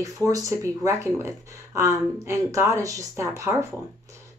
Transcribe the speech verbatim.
a force to be reckoned with. Um, and God is just that powerful.